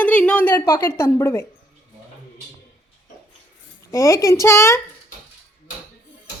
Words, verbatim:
ಅಂದರೆ ಇನ್ನೂ ಒಂದೆರಡು ಪಾಕೆಟ್ ತಂದುಬಿಡುವೆ. ಏ ಕೆಂಚ